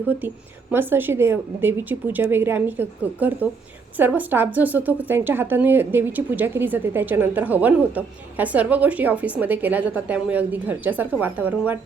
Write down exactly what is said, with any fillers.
होती. मस्त अशी देव देवीची पूजा वगैरे आम्ही क करतो. सर्व स्टाफ जो असतो तो त्यांच्या हाताने देवीची पूजा केली जाते. त्याच्यानंतर हवन होतं. ह्या सर्व गोष्टी ऑफिसमध्ये केल्या जातात. त्यामुळे अगदी घरच्यासारखं वातावरण वाटतं.